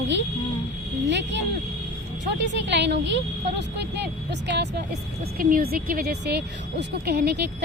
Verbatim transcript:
होगी, लेकिन छोटी सी एक लाइन होगी पर उसको इतने उसके आसपास उसके म्यूजिक की वजह से उसको कहने के